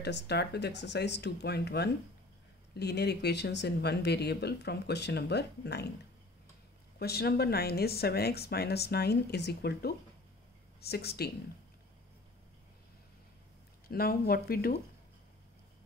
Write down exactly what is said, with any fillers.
Let us start with exercise two point one, linear equations in one variable, from question number nine. Question number nine is seven x minus nine is equal to sixteen. Now what we do?